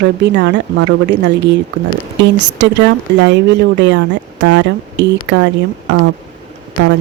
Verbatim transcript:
റബിനാണ് മറുപടി നൽകിയിരിക്കുന്നത്. ഇൻസ്റ്റഗ്രാം ലൈവിലൂടെയാണ് താരം ഈ കാര്യം പറഞ്ഞത്.